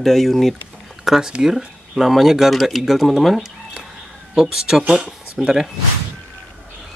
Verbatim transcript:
Ada unit crash gear namanya Garuda Eagle teman-teman. Ops, copot sebentar ya.